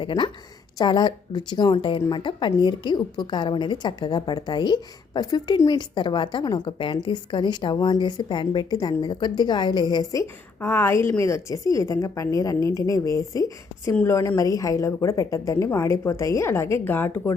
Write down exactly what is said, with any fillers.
వేస్తే కనుక చాలా రుచిగా ఉంటాయి అన్నమాట. పన్నీర్కి ఉప్పు కారం అనేది చక్కగా పడతాయి. ఫిఫ్టీన్ మినిట్స్ తర్వాత మనం ఒక ప్యాన్ తీసుకొని స్టవ్ ఆన్ చేసి ప్యాన్ పెట్టి దాని మీద కొద్దిగా ఆయిల్ వేసేసి ఆ ఆయిల్ మీద వచ్చేసి ఈ విధంగా పన్నీర్ అన్నింటినీ వేసి సిమ్లోనే మరీ హైలో కూడా పెట్టద్దండి, వాడిపోతాయి. అలాగే ఘాటు కూడా